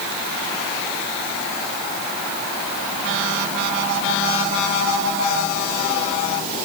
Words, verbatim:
(no speech)